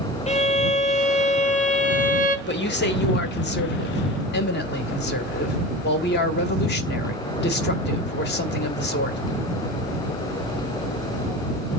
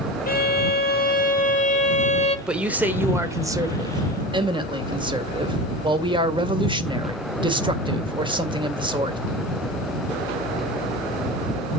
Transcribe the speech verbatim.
But you say you are conservative, eminently conservative, while we are revolutionary, destructive, or something of the sort.